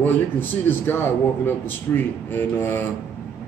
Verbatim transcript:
Well, you can see this guy walking up the street, and uh,